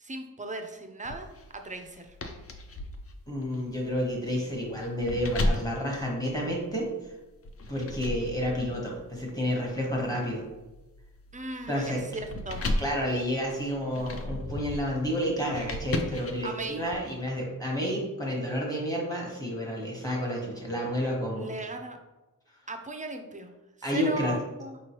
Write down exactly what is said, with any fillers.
sin poder, sin nada, a Tracer. Mm, yo creo que Tracer igual me debe matar la raja netamente porque era piloto, entonces tiene reflejos rápidos. Mm, entonces, es cierto. Claro, le llega así como un puño en la mandíbula y caga, ¿cachai? Pero le esquiva y me hace... A Mei, con el dolor de mi alma, sí, pero le saco la chucha, la muelo como... Le gana a puño limpio. Hay un crack.